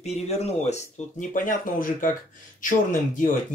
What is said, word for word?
перевернулось. Тут непонятно уже, как черным делать.